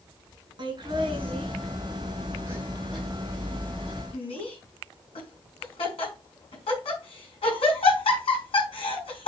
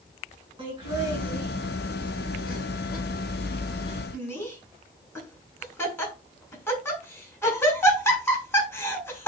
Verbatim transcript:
Baiklah, ini. Ini?